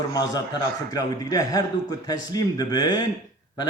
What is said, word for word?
Mağaza tarafı kravı digre her duku teslim dibin.